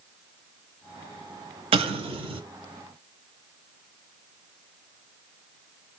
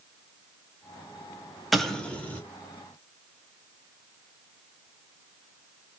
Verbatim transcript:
(no speech)